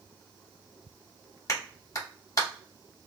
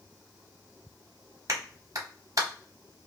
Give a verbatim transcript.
(no speech)